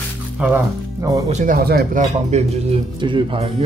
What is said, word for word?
好啦，那我我现在好像也不太方便，就是继续拍，因